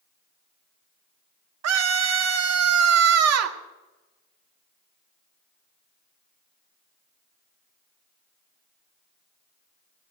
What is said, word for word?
(no speech)